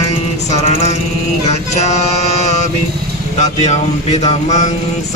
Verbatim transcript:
शरणं गच्छामि तत्यंपि धम्मं